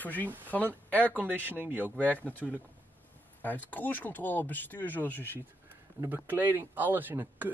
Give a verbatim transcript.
Voorzien van een airconditioning die ook werkt natuurlijk. Hij heeft cruise control op bestuur zoals u ziet. En de bekleding alles in een keurig